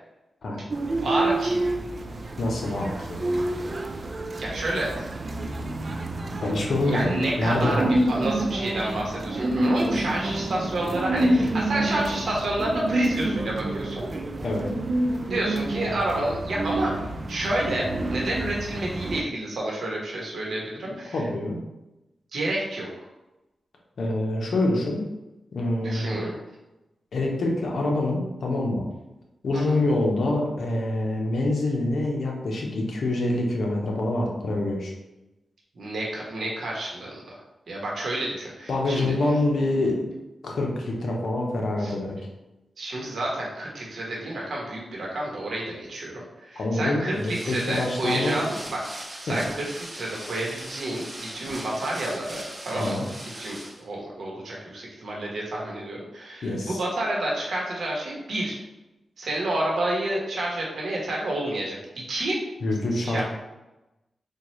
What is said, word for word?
Ağrı ki. Nasıl ağrı? Ya şöyle. Yani şu yani ne kadar bir nasıl bir şeyden bahsediyorsun? Ama bu şarj istasyonları hani sen şarj istasyonlarına priz gözüyle bakıyorsun. Evet. Diyorsun ki araba ya ama şöyle neden üretilmediğiyle ilgili sana şöyle bir şey söyleyebilirim. Tabii. Gerek yok. Ee, şöyle düşün. Hmm, Düşünüyorum. Elektrikli arabanın, tamam mı? Uzun yolda ee, menzilini yaklaşık iki yüz elli kilometre falan arttırabiliyorsun. Ne ne karşılığında? Ya bak şöyle düşün. Bagajından bir kırk litre falan feragat ederek. Şimdi zaten kırk litre dediğim rakam büyük bir rakam da orayı da geçiyorum. Ama sen kırk litrede koyacağın, bak sen kırk litrede koyabileceğin lityum bataryaları, tamam mı? Lityum olacak yüksek ihtimalle diye tahmin ediyorum. Yes. Bu bataryadan çıkartacağı şey bir, senin o arabayı şarj etmene yeterli olmayacak. İki, yüzde üç şarj.